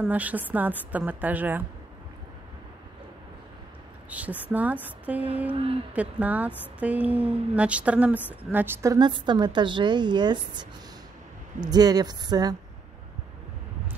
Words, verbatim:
на шестнадцатом этаже. шестнадцатый, пятнадцатый. На четырнадцатом, на четырнадцатом этаже есть деревце.